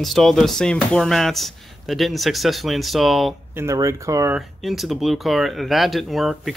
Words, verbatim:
Installed those same floor mats that didn't successfully install in the red car into the blue car. That didn't work because